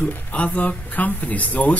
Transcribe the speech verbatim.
to other companies, those